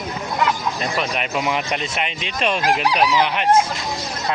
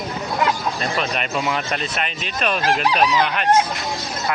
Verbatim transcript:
Ayan po, dahil po mga talisahin dito. Ganito, mga hats.